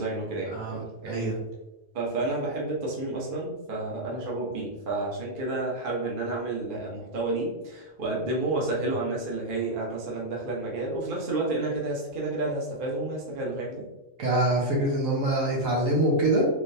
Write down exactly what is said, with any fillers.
ديزاين وكده يعني اه ايوه. يعني ف- فانا بحب التصميم اصلا، فانا شغوف بيه، فعشان كده حابب ان انا اعمل آه، محتوى ليه واقدمه واسهله على الناس اللي هي مثلا داخله المجال، وفي نفس الوقت انا كده هست- كده كده انا هستفاد وهم هيستفادوا، فاهمني. كفكرة ان هم يتعلموا كده.